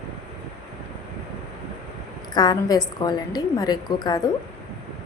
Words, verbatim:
కారం వేసుకోవాలండి, మరి ఎక్కువ కాదు.